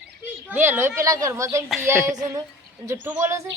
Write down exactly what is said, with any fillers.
વેલો પેલા ઘરમાં જઈને પી આવે છે ને જુઠ્ઠું બોલે છે.